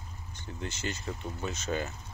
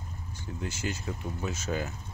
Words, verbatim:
Если дощечка, то большая.